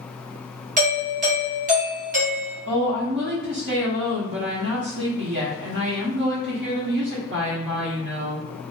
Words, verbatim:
Oh, I'm willing to stay alone, but I'm not sleepy yet, and I am going to hear the music by and by, you know.